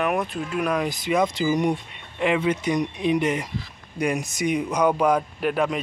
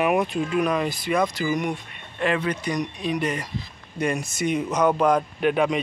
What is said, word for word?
And what we do now is we have to remove everything in there, then see how bad the damage